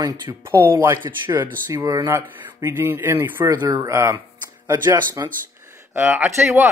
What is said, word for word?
going to pull like it should to see whether or not we need any further um, adjustments. Uh, I tell you what.